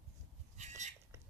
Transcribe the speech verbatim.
(no speech)